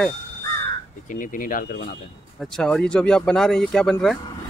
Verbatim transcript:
है, चीनी तीनी डालकर बनाते हैं। अच्छा, और ये जो अभी आप बना रहे हैं ये क्या बन रहा है?